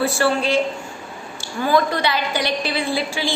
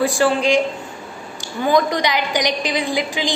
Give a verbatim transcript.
खुश होंगे. More to that, collective is literally